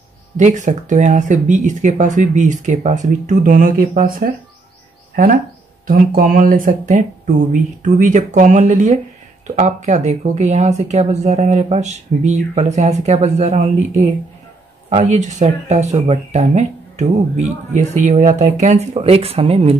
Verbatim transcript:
देख सकते हो यहाँ से बी इसके पास भी, बी इसके पास भी, टू दोनों के पास है है ना। तो हम कॉमन ले सकते हैं टू बी। टू बी जब कॉमन ले लिए तो आप क्या देखोगे, यहाँ से क्या बच जा रहा है मेरे पास बी, प्लस यहाँ से क्या बच जा रहा है ओनली ए, और ये जो सट्टा सो बट्टा में टू बी, ये से ये हो जाता है कैंसिल और एक हमें मिल